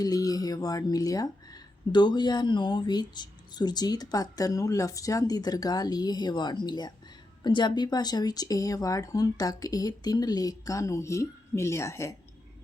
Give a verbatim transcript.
ਲਈ ਇਹ ਅਵਾਰਡ ਮਿਲਿਆ। ਦੋ ਹਜ਼ਾਰ ਨੌ ਵਿੱਚ ਸੁਰਜੀਤ ਪਾਤਰ ਨੂੰ ਲਫ਼ਜ਼ਾਂ ਦੀ ਦਰਗਾਹ ਲਈ ਇਹ ਅਵਾਰਡ ਮਿਲਿਆ। ਪੰਜਾਬੀ ਭਾਸ਼ਾ ਵਿੱਚ ਇਹ ਅਵਾਰਡ ਹੁਣ ਤੱਕ ਇਹ ਤਿੰਨ ਲੇਖਕਾਂ ਨੂੰ ਹੀ ਮਿਲਿਆ ਹੈ।